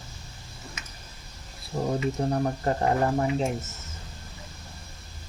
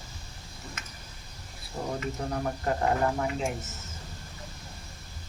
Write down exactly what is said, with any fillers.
So dito na magkakaalaman guys.